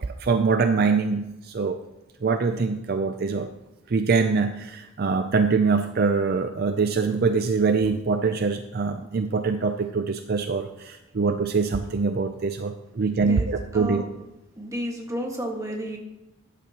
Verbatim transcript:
for modern mining. So, what do you think about this? Or we can uh, uh, continue after uh, this session, because this is very important ses- uh, important topic to discuss. Or you want to say something about this, or we can Yes, conclude uh, it. these drones are very